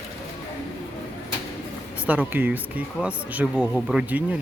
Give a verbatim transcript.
Старокиївський квас живого бродіння.